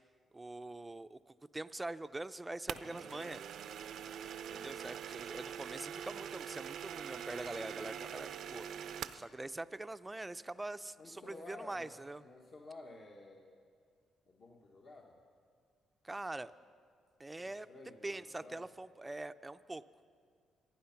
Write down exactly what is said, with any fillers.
o, o, o tempo que você vai jogando, você vai, você vai pegando as manhas. Entendeu? Você, no começo você fica muito, você é muito ruim perto da galera, a galera, a galera tipo, só que daí você vai pegando as manhas, daí você acaba sobrevivendo celular, mais, entendeu? O celular é, é bom pra jogar? Cara, é, depende, se a tela for, é, é um pouco.